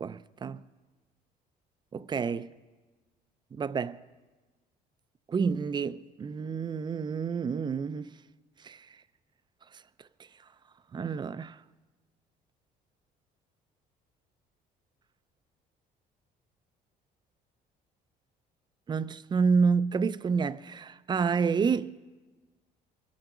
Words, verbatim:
quarta. Ok, vabbè. Quindi, mm, oh, santo Dio. Allora, non, ci- non- non capisco niente. A, E, I,